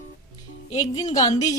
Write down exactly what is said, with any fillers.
एक दिन गांधी जी